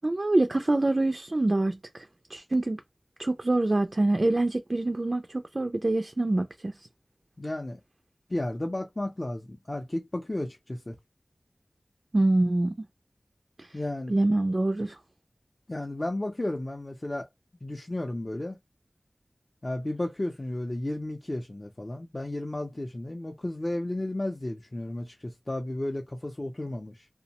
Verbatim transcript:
Ama öyle kafalar uyuşsun da artık. Çünkü çok zor zaten. Yani evlenecek birini bulmak çok zor. Bir de yaşına mı bakacağız? Yani bir yerde bakmak lazım. Erkek bakıyor açıkçası. Hmm, Yani bilemem doğru. yani ben bakıyorum, ben mesela düşünüyorum böyle. Ya bir bakıyorsun böyle yirmi iki yaşında falan. Ben yirmi altı yaşındayım. O kızla evlenilmez diye düşünüyorum açıkçası. Daha bir böyle kafası oturmamış.